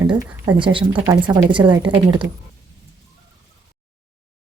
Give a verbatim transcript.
അതിനുശേഷം തക്കാളി സവാളയൊക്കെ ചെറുതായിട്ട് അരിഞ്ഞെടുത്തു.